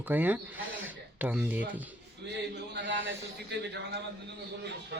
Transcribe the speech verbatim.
টান দিয়ে দিই।